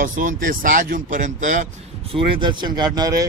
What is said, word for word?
पासून ते सहा जून पर्यंत सूर्यदर्शन घडणार आहे।